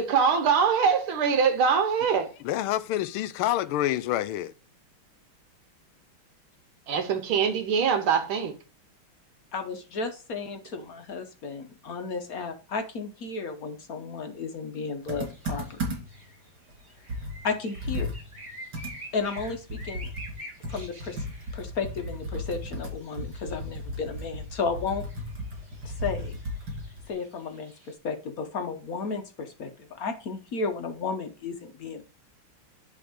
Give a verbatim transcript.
Come, go ahead, Sarita. Go ahead. Let her finish these collard greens right here. And some candied yams, I think. I was just saying to my husband on this app, I can hear when someone isn't being loved properly. I can hear. And I'm only speaking from the pers- perspective and the perception of a woman because I've never been a man. So I won't say, say it from a man's perspective, but from a woman's perspective, I can hear when a woman isn't being